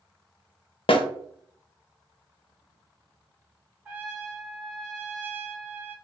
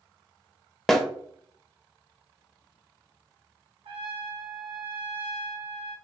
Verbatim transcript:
(no speech)